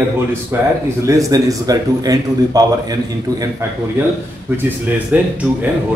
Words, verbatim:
whole square is less than is equal to n to the power n into n factorial, which is less than two n whole